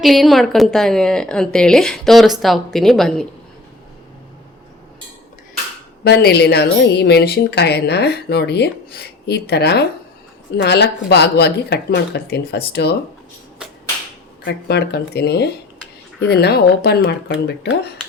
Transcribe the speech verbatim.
Clean ಮಾಡ್ಕೊತಾನೆ ಅಂತೇಳಿ ತೋರಿಸ್ತಾ ಹೋಗ್ತೀನಿ ಬನ್ನಿ. ಬನ್ನಿಲ್ಲಿ ನಾನು ಈ ಮೆಣಸಿನ್ಕಾಯನ್ನು ನೋಡಿ ಈ ಥರ ನಾಲ್ಕು ಭಾಗವಾಗಿ ಕಟ್ ಮಾಡ್ಕೊತೀನಿ. ಫಸ್ಟು ಕಟ್ ಮಾಡ್ಕೊತೀನಿ. ಇದನ್ನು ಓಪನ್ ಮಾಡ್ಕೊಂಡ್ಬಿಟ್ಟು